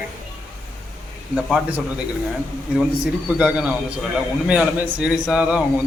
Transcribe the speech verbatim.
இந்த பாட்டி சொல்கிறதை கேளுங்க. இது வந்து சிரிப்புக்காக நான் வந்து சொல்லலை, உண்மையாலுமே சீரியஸாக தான் அவங்க வந்து